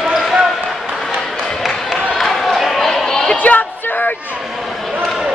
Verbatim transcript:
Good job, Serge!